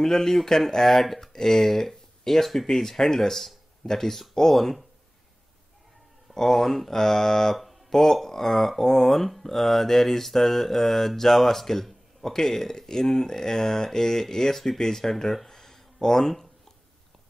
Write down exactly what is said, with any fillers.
Similarly, you can add a A S P page handlers, that is on on uh, po, uh, on uh, there is the uh, Java skill. Okay, in uh, a A S P page handler on